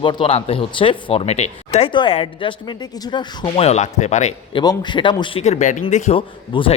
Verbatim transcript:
পরিবর্তন আনতে হচ্ছে ফরম্যাটে, তাই তো অ্যাডজাস্টমেন্টে কিছুটা সময়ও লাগতে পারে এবং সেটা মুশফিকের ব্যাটিং দেখেও বোঝা